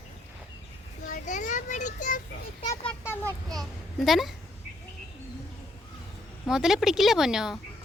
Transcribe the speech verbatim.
എന്താണ്? മുതല പിടിക്കില്ല പൊന്നോ?